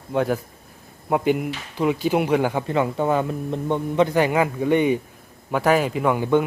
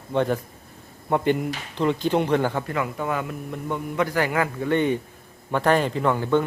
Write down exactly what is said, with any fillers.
ว่าจะมาเป็นธุรกิจของเพิ่นล่ะครับพี่น้องแต่ว่ามันมันมันบ่ได้ใช้งานก็เลยมาถ่ายให้พี่น้องได้เบิ่ง